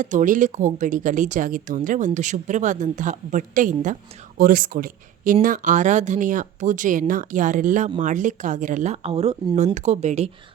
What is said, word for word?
ತೊಳಿಲಿಕ್ಕೆ ಹೋಗಬೇಡಿ. ಗಲೀಜಾಗಿತ್ತು ಅಂದರೆ ಒಂದು ಶುಭ್ರವಾದಂತಹ ಬಟ್ಟೆಯಿಂದ ಒರೆಸ್ಕೊಡಿ. ಇನ್ನು ಆರಾಧನೆಯ ಪೂಜೆಯನ್ನು ಯಾರೆಲ್ಲ ಮಾಡಲಿಕ್ಕಾಗಿರಲ್ಲ ಅವರು ನೊಂದ್ಕೋಬೇಡಿ.